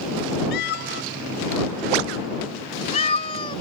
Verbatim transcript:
(no speech)